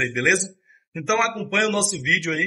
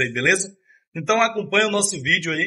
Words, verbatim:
beleza? Então acompanha o nosso vídeo aí.